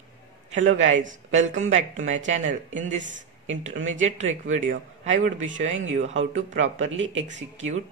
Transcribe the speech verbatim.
Hello guys, welcome back to my channel. In this intermediate trick video, I would be showing you how to properly execute